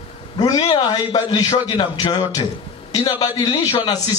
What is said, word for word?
Dunia haibadilishwi na mtu yoyote, inabadilishwa na sisi.